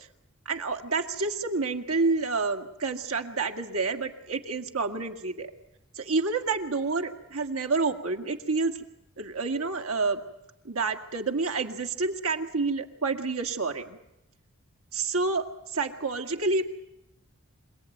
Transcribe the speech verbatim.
And uh, that's just a mental uh, construct that is there, but it is prominently there. So even if that door has never opened, it feels uh, you know uh, that uh, the mere existence can feel quite reassuring. So psychologically,